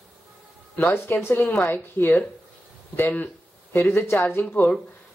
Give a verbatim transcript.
noise cancelling mic here. Then here is a charging port.